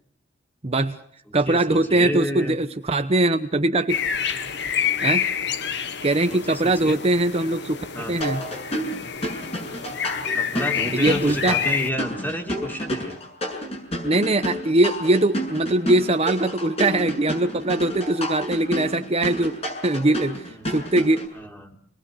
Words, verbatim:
बाकी सोचिए कपड़ा धोते हैं तो उसको सोचिए। दे- सुखाते हैं हम कभी ताकि हैं? कह रहे हैं कि सोचिए कपड़ा सोचिए। धोते हैं तो हम लोग हाँ, सुखाते हैं। कपड़ा धोते ये हैं तो उल्टा। सिखाते हैं, ये आंसर है कि क्वेश्चन है ये? नहीं नहीं अ, ये ये तो मतलब ये सवाल का तो उल्टा है कि हम लोग कपड़ा धोते तो सुखाते हैं, लेकिन ऐसा क्या है जो गिर सूखते गिर हाँ,